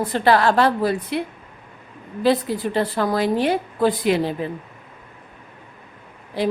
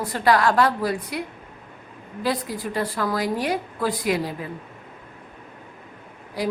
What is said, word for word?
মাংসটা আবার বলছি বেশ কিছুটা সময় নিয়ে কষিয়ে নেবেন। এই